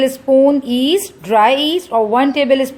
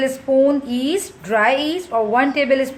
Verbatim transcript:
spoon yeast, dry yeast or one tablespoon